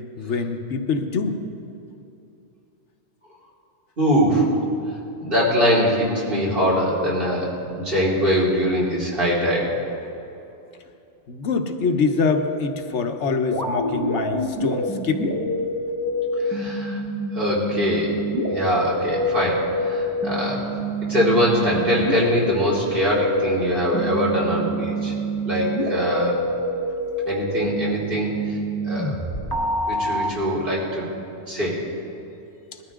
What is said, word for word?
when people do. Ooh, that line hits me harder than a giant wave during this high tide. Good, you deserve it for always mocking my stone skipping. Okay, yeah, okay, fine. Uh, it's a revenge time. Tell, tell me the most chaotic thing you have ever done on beach. Like uh, anything, anything uh, which you, which you like to say.